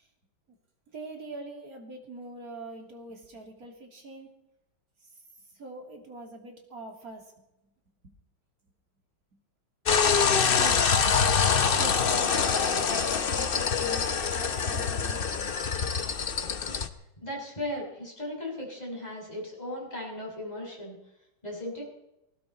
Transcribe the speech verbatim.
They really a bit more uh, into historical fiction, so it was a bit of a s- That's where historical fiction has its own kind of immersion, doesn't it?